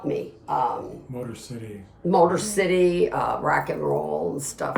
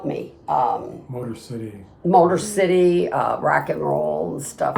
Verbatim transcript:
me. Um, Motor City. Motor City, uh, rock and roll and stuff.